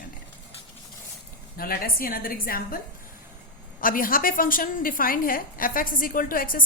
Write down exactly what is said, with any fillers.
Now let us see another example. अब यहाँ पे फंक्शन डिफाइंड है F x is equal to x